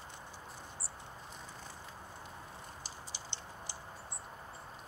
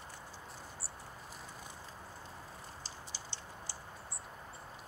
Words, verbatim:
(no speech)